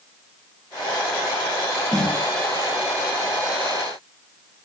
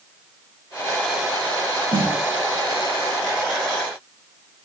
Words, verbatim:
(no speech)